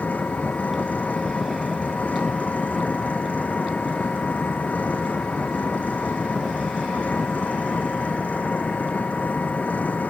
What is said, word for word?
(no speech)